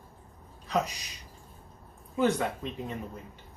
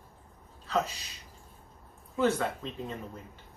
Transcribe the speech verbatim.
Hush! Who is that weeping in the wind?